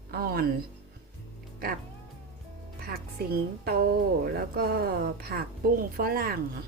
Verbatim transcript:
อ่อนกับผักสิงโตแล้วก็ผักบุ้งฝรั่ง